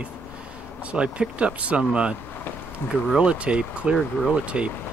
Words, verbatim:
So I picked up some uh, Gorilla Tape, clear Gorilla Tape,